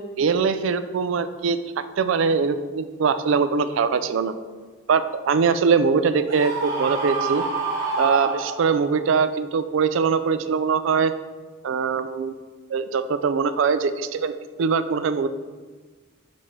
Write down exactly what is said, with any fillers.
Real লাইফে এরকম আর কি থাকতে পারে, এরকম কিন্তু আসলে আমার কোনো ধারণা ছিল না। বাট আমি আসলে মুভিটা দেখে খুব মজা পেয়েছি। আহ, বিশেষ করে মুভিটা কিন্তু পরিচালনা করেছিল মনে হয়, আহ, যতটা মনে হয় যে স্টিভেন স্পিলবার্গ মনে হয় movie